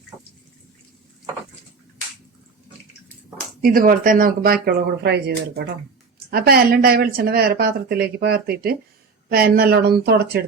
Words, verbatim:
ഇതുപോലെ തന്നെ നമുക്ക് ബാക്കിയുള്ള കൂടെ ഫ്രൈ ചെയ്തെടുക്കാം കേട്ടോ. ആ പാനിലുണ്ടായ വെളിച്ചെണ്ണ വേറെ പാത്രത്തിലേക്ക് പകർത്തിയിട്ട് പാൻ നല്ലോണം തുടച്ചെടുത്ത്